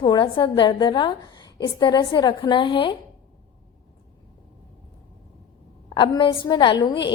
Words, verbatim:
थोड़ा सा दरदरा इस तरह से रखना है। अब मैं इसमें डालूंगी